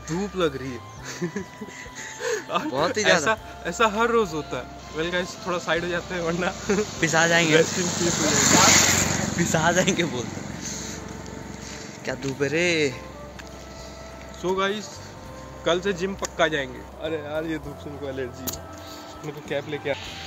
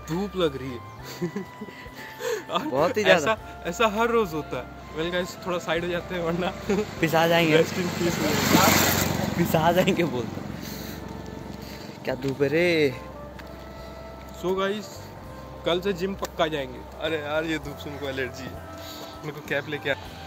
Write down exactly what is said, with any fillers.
धूप लग रही है बहुत ही ज्यादा। ऐसा, ऐसा हर रोज होता है। वेल गाइस थोड़ा साइड हो जाते हैं वरना पिसा जाएंगे, रेस्ट इन पीस हो जाएंगे, पिसा जाएंगे बोलते। क्या धूप है रे। सो गाइस कल से जिम पक्का जाएंगे। अरे यार ये धूप से उनको एलर्जी है, मेरे को कैप लेके आ